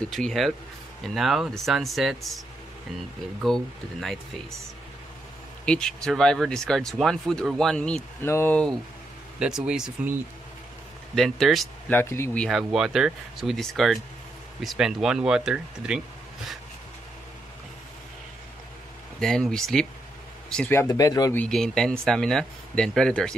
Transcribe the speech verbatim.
to three health. And now the sun sets and we'll go to the night phase. Each survivor discards one food or one meat. No, that's a waste of meat. Then thirst. Luckily we have water, so we discard. We spend one water to drink. Then we sleep. Since we have the bedroll, we gain ten stamina. Then predators.